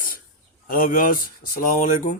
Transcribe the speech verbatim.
Hello viewers, আসসালামু আলাইকুম।